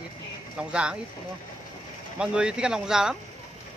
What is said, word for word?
Ít, lòng già ít đúng không? Mọi người thích ăn lòng già lắm.